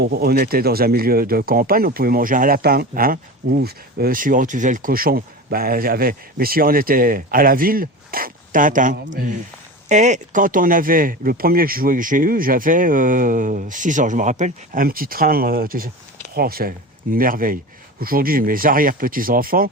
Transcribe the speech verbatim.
On était dans un milieu de campagne, on pouvait manger un lapin, hein, ou euh, si on utilisait le cochon, ben, avait... mais si on était à la ville, Tintin. Ah, mais... Et quand on avait, le premier jouet que j'ai eu, j'avais euh, six ans, je me rappelle, un petit train, euh, tu sais, oh, c'est une merveille. Aujourd'hui, mes arrière-petits-enfants,